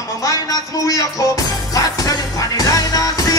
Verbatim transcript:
My mind has me wake up. God said it on the line and see